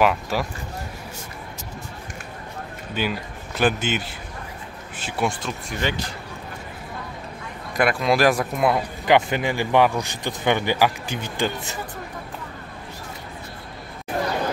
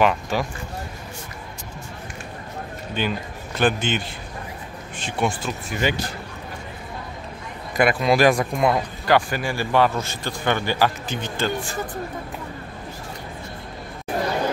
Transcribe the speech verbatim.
Pată din clădiri și construcții vechi, care acomodează acum cafenele, baruri și tot felul de activități.